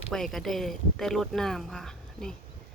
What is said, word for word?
ไว้ก็ได้แต่รดน้ำค่ะนี่